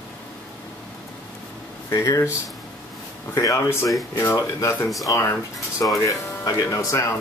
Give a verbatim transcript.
Okay, here's okay. Obviously, you know, nothing's armed, so I get I get no sound.